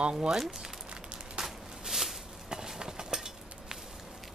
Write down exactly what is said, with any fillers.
long ones.